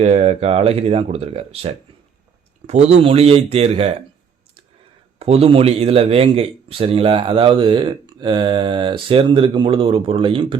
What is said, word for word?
அழகிரி தான் கொடுத்துருக்காரு. சரி, பொது மொழியை தேர்க. பொதுமொழி இதில் வேங்கை, சரிங்களா? அதாவது சேர்ந்திருக்கும் பொழுது ஒரு பொருளையும்